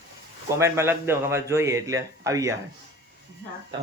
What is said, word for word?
કોમેન્ટમાં લખી દો કે અમારે જોઈએ એટલે આવી જાય.